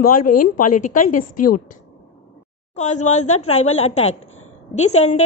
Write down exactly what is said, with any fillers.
involved in political dispute. Cause was the tribal attack. This ended